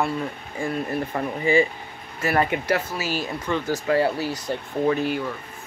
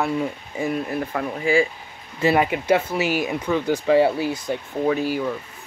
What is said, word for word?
on in in the final hit, then I could definitely improve this by at least like forty or